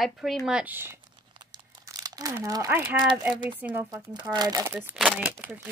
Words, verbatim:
I pretty much, I don't know, I have every single fucking card at this point for